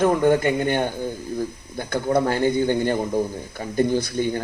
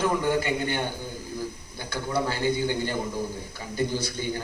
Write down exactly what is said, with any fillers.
കൊണ്ട് ഇതൊക്കെ എങ്ങനെയാ ഇതൊക്കെ കൂടെ മാനേജ് ചെയ്ത് എങ്ങനെയാ കൊണ്ടുപോകുന്നത്? കണ്ടിന്യൂസ്ലി ഇങ്ങനെ